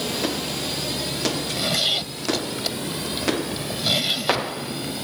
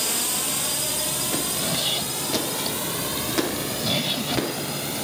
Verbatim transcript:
(no speech)